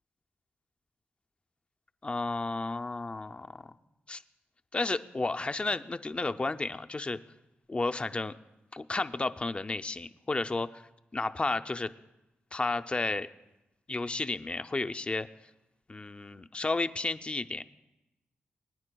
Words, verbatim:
啊，但是我还是那那就那个观点啊，就是我反正我看不到朋友的内心，或者说哪怕就是他在游戏里面会有一些嗯稍微偏激一点，